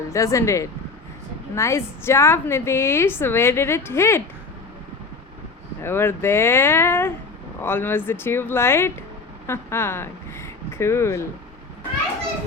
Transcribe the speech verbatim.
doesn't it? Nice job, Nitish. So where did it hit? Over there. Almost the tube light. Cool.